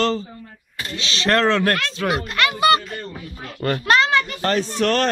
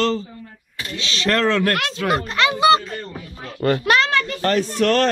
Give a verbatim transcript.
Cheryl next to it. And look, and look. Mama, this I saw it.